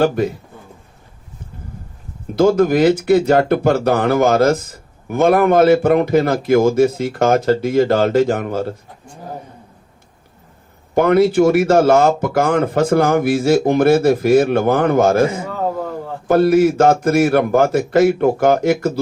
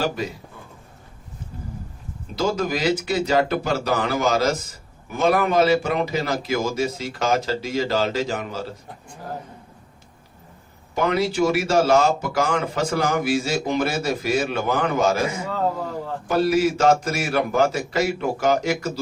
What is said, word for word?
ਲੱਭੇ। ਦੁੱਧ ਵੇਚ ਕੇ ਜੱਟ ਪ੍ਰਧਾਨ ਵਾਰਸ, ਵਲਾਂ ਵਾਲੇ ਪਰੌਂਠੇ ਨਾ ਘਿਓ ਦੇਸੀ ਖਾ ਛੱਡੀਏ ਡਾਲਡੇ ਜਾਣ ਵਾਰਸ। ਪਾਣੀ ਚੋਰੀ ਦਾ ਲਾਭ ਪਕਾਣ ਫਸਲਾਂ ਵੀਜ਼ੇ ਉਮਰੇ ਦੇ ਫੇਰ ਲਵਾਣ ਵਾਰਸ। ਪੱਲੀ ਦਾਤਰੀ ਰੰਬਾ ਤੇ ਕਈ ਟੋਕਾ ਇੱਕ